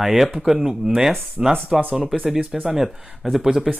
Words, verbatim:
Na época, no, nessa, na situação, eu não percebi esse pensamento. Mas depois eu percebi